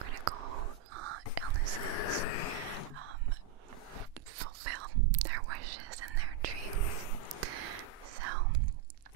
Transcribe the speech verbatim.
critical uh, illnesses um, fulfill their wishes and their dreams. So